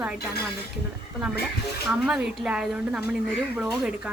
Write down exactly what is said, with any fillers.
ആയിട്ടാണ് വന്നിരിക്കുന്നത്. അപ്പോൾ നമ്മുടെ അമ്മ വീട്ടിലായതുകൊണ്ട് നമ്മൾ ഇന്നൊരു വ്ളോഗ് എടുക്കാം.